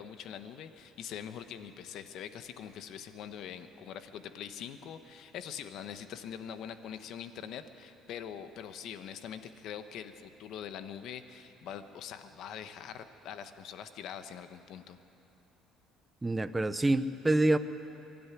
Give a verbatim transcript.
mucho en la nube y se ve mejor que en mi P C. Se ve casi como que estuviese jugando en, con gráficos de Play cinco. Eso sí, ¿verdad? Necesitas tener una buena conexión a internet, pero, pero sí, honestamente creo que el futuro de la nube va, o sea, va a dejar a las consolas tiradas en algún punto. De acuerdo, sí. Pues digo,